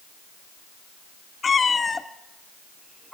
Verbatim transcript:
(no speech)